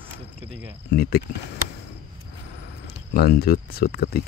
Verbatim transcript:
Shoot ketiga. Nitik. Lanjut shoot ketiga.